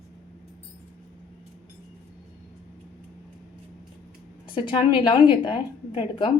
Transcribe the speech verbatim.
असं छान मी लावून घेत आहे ब्रेड गम.